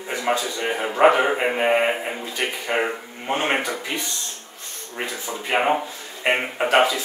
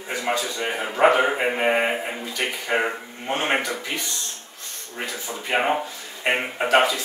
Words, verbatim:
as much as uh, her brother, and uh, and we take her monumental piece written for the piano and adapt it